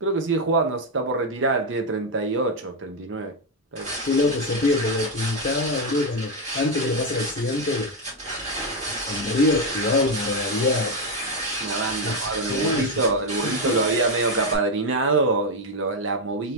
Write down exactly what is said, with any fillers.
Creo que sigue jugando, se está por retirar, tiene treinta y ocho, treinta y nueve. Qué loco ese pibe, porque pintaba, boludo, cuando, antes que le pase el accidente, en Río jugaba una modalidad. Una banda. El burrito, el burrito lo había medio que apadrinado y lo, la movía.